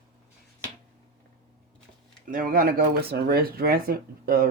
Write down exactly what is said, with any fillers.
Then we're gonna go with some ranch dressing. Uh,